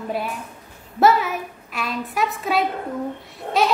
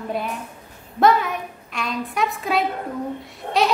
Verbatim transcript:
Bye and subscribe to